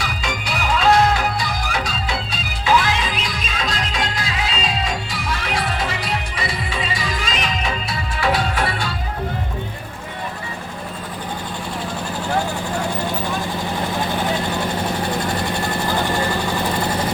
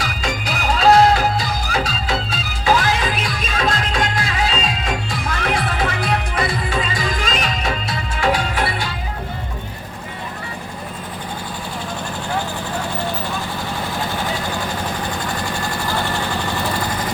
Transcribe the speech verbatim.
(no speech)